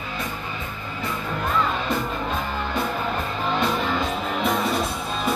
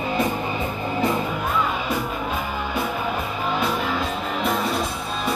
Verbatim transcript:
(no speech)